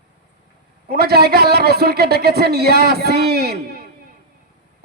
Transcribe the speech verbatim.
কোন জায়গায় আল্লাহ রাসূলকে ডেকেছেন ইয়াসিন।